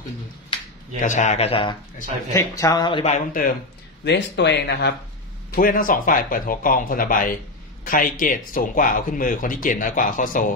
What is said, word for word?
กาชากาชาเทคชาวอธิบายเพิ่มเติมเรสตัวเองนะครับผู้เล่นทั้งสองฝ่ายเปิดหัวกองคนละใบใครเกรดสูงกว่าเอาขึ้นมือคนที่เกรดน้อยกว่าเข้าโซ